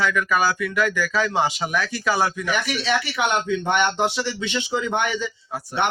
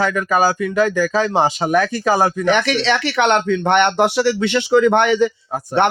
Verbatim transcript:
সাইডের কালার প্রিন্টটাই দেখাই, মাশাআল্লাহ একই কালার প্রিন্ট, একই একই কালার প্রিন্ট ভাই। আর দর্শক বিশেষ করে ভাই এই যে